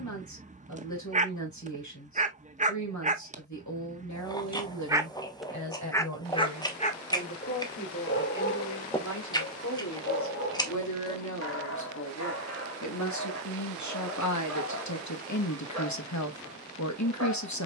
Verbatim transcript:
months of little renunciations, three months of the old narrow way of living as at Norton Bury, when the poor people of England might have full wages, whether or no there was full work. It must have been a sharp eye that detected any decrease of health or increase of